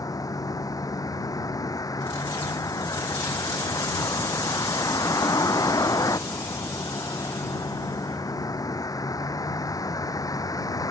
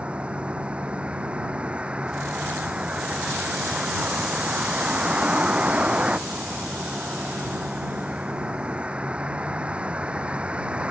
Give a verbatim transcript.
(no speech)